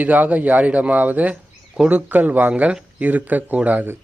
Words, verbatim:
இதாக யாரிடமாவது கொடுக்கல் வாங்கல் இருக்கக்கூடாது.